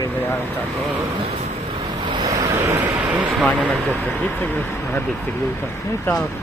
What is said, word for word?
Bejártak. Nincs már nem egy doktor itt, mert a diktigli utat.